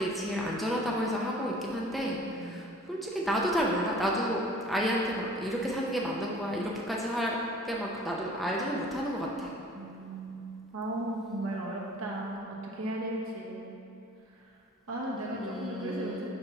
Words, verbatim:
제일 안전하다고 해서 하고 있긴 한데 솔직히 나도 잘 몰라. 나도 아이한테 막 이렇게 사는 게 맞는 거야 이렇게까지 할 게 막 나도 알지는 못하는 것 같아. 아우 정말 어렵다. 어떻게 해야 될지. 아 내가 좀 그래서 요즘